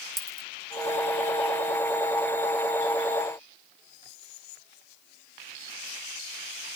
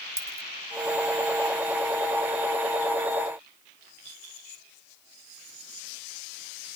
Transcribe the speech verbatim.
(no speech)